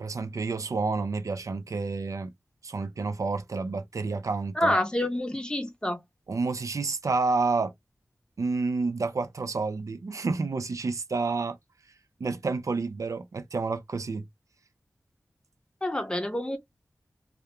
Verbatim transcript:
Per esempio io suono, a me piace anche, suono il pianoforte, la batteria, canto. Ah, sei un musicista. Un musicista mm, da quattro soldi, un musicista nel tempo libero, mettiamola così. E va bene, comunque.